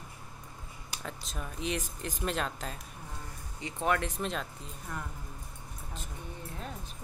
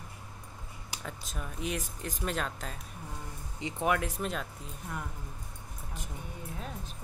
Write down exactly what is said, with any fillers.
अच्छा, ये इस इसमें जाता है। हाँ। ये कॉर्ड इसमें जाती है। हाँ हाँ। अच्छा। ये है